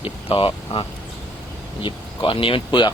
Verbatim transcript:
หยิบต่ออ่ะหยิบก่อนนี้มันเปลือก